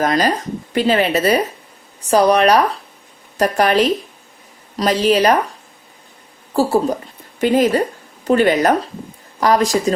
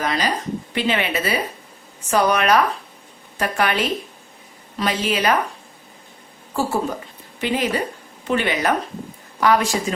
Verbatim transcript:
ാണ് പിന്നെ വേണ്ടത് സവാള, തക്കാളി, മല്ലിയില, കുക്കുംബർ. പിന്നെ ഇത് പുളിവെള്ളം, ആവശ്യത്തിന്